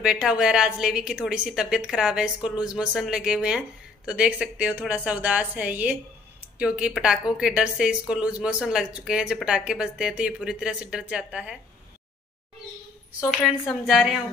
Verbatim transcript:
बैठा हुआ है। राजलेवी की थोड़ी सी तबीयत खराब है, इसको लूज मोशन लगे हुए हैं, तो देख सकते हो थोड़ा सा उदास है ये, क्योंकि पटाखों के डर से इसको लूज मोशन लग चुके हैं। जब पटाखे बजते हैं तो ये पूरी तरह से डर जाता है। सो फ्रेंड्स हम जा रहे हैं